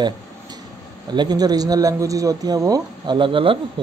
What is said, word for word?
है, लेकिन जो रीजनल लैंग्वेजेस होती हैं वो अलग अलग